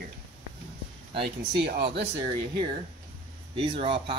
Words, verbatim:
Now you can see all this area here, these are all